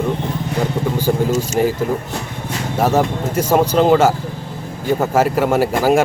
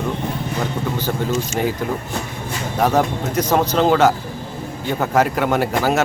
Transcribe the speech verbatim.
వారి కుటుంబ సభ్యులు, స్నేహితులు దాదాపు ప్రతి సంవత్సరం కూడా ఈ యొక్క కార్యక్రమాన్ని ఘనంగా